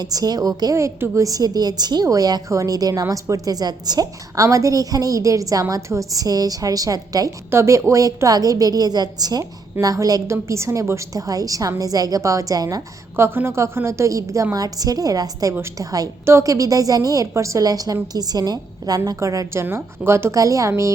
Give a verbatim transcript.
আছে, ওকেও একটু গুছিয়ে দিয়েছি। ও এখন ঈদের নামাজ পড়তে যাচ্ছে। আমাদের এখানে ঈদের জামাত হচ্ছে সাড়ে সাতটায়, তবে ও একটু আগেই বেরিয়ে যাচ্ছে, না হলে একদম পিছনে বসতে হয়, সামনে জায়গা পাওয়া যায় না। কখনো কখনো তো ঈদগাহ মাঠ ছেড়ে রাস্তায় বসতে হয়। তো ওকে বিদায় জানিয়ে এরপর চলে আসলাম কিচেনে রান্না করার জন্য। গতকালই আমি